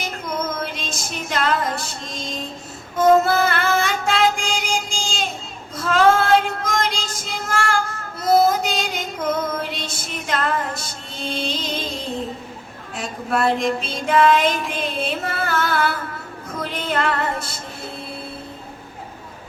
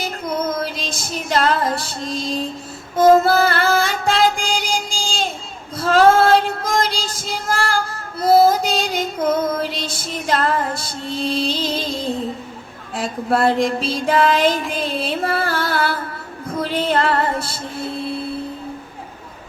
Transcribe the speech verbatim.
করিস দাসী, ও মা তাদের নিয়ে ঘর করিস মা, মোদের করিস দাসী। একবার বিদায় দে মা, ঘুরে আসি।